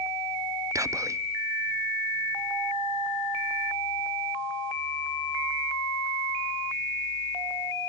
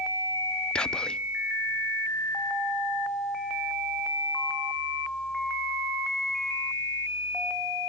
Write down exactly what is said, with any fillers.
doubly.